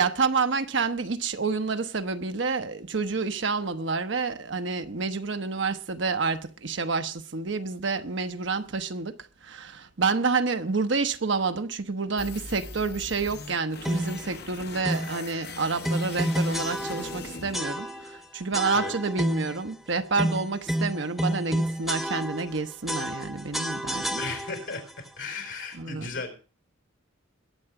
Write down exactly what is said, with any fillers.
Ya tamamen kendi iç oyunları sebebiyle çocuğu işe almadılar ve hani mecburen üniversitede artık işe başlasın diye biz de mecburen taşındık. Ben de hani burada iş bulamadım çünkü burada hani bir sektör bir şey yok yani turizm sektöründe hani Araplara rehber olarak çalışmak istemiyorum. Çünkü ben Arapça da bilmiyorum. Rehber de olmak istemiyorum. Bana ne gitsinler kendine gezsinler yani benim de derdim. Güzel.